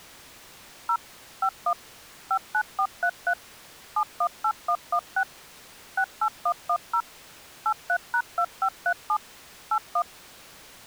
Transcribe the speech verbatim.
(no speech)